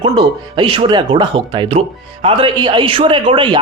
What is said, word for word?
ಕೊಂಡು ಐಶ್ವರ್ಯ ಗೌಡ ಹೋಗ್ತಾ ಇದ್ರು. ಆದರೆ ಈ ಐಶ್ವರ್ಯ ಗೌಡ